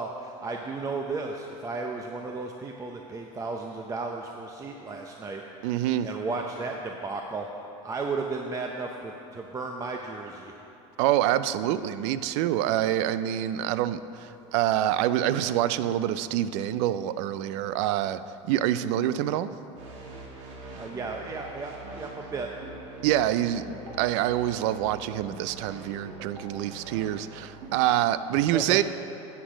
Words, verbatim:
I do know this, if I was one of those people that paid thousands of dollars for a seat last night mm-hmm. and watched that debacle, I would have been mad enough to, to burn my jersey. Oh, absolutely. Me too. I, I mean, I don't, uh, I was, I was watching a little bit of Steve Dangle earlier. Uh, you, are you familiar with him at all? Uh, yeah, yeah, yeah, yeah, a bit. Yeah, he's, I, I always love watching him at this time of year, drinking Leafs tears. Uh, but he was saying,